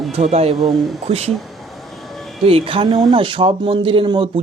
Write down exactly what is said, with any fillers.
মুগ্ধতা এবং খুশি। তো এখানেও না সব মন্দিরের মতো